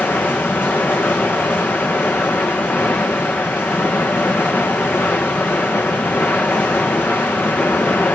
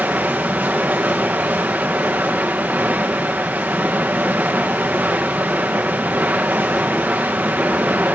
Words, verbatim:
(no speech)